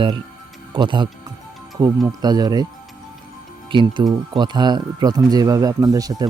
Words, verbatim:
তার কথা খুব মুক্তা ঝরে, কিন্তু কথা প্রথম যেভাবে আপনাদের সাথে